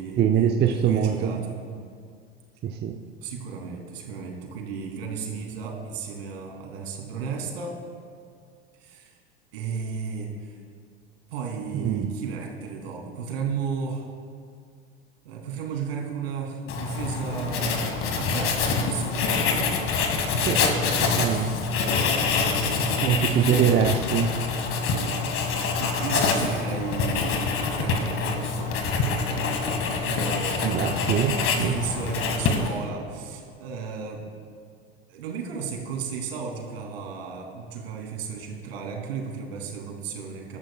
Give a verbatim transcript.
Sì, mi dispiace molto. Sì, sì. Sicuramente, sicuramente. Quindi Granit Sinisa insieme a- ad Ansa Pronesta. E poi chi Mm. mettere dopo? Potremmo, eh, potremmo giocare con una difesa a destra, forse? Sì, assolutamente. Come ti suggeriresti? Ma io metterei Fernando Torres. Allora, sì, sì. Difensore come scuola. Eh, non mi ricordo se con Seisao giocava, giocava difensore centrale, anche lui potrebbe essere un'opzione nel